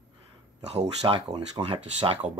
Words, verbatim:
the whole cycle, and it's going to have to cycle